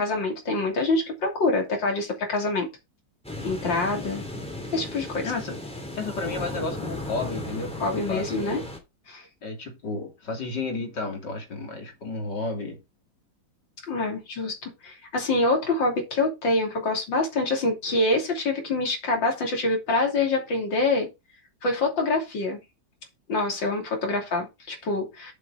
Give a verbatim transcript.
Casamento tem muita gente que procura tecladista pra casamento. Entrada, esse tipo de coisa. Essa, essa pra mim é mais um negócio como hobby, entendeu? Hobby mesmo, né? É tipo, faço engenharia e tal, então acho que é mais como um hobby. É, justo. Assim, outro hobby que eu tenho, que eu gosto bastante, assim, que esse eu tive que me esticar bastante, eu tive prazer de aprender, foi fotografia. Nossa, eu amo fotografar. Tipo,